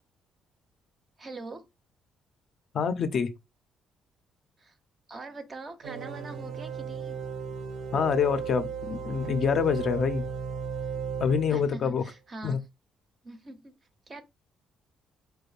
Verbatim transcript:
Hello. हाँ कृति। और बताओ, खाना वाना हो गया कि नहीं? हाँ अरे और क्या। ग्यारह बज रहा है भाई। अभी नहीं होगा तो कब हाँ। होगा। क्या?